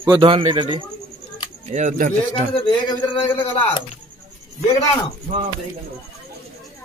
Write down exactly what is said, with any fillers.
को धन ले डडी ए उधर से बेग भीतर रह गेला गला बेग डानो हां बेग